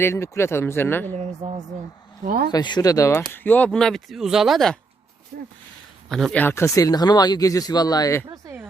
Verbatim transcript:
Elimde kul atalım üzerine. Elememiz lazım. Ha? Şurada da var. Yo buna bir uzala da. Hı. Anam arkası elinde hanım ağabey geziyorsun vallahi. Burası ya.